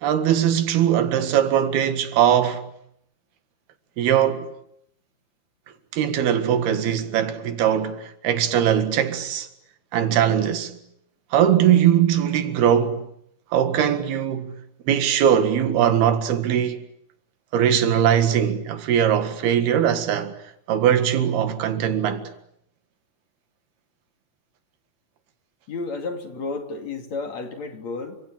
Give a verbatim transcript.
And this is true a disadvantage of your internal focus is that without external checks and challenges, how do you truly grow? How can you be sure you are not simply rationalizing a fear of failure as a, a virtue of contentment? You assume growth is the ultimate goal,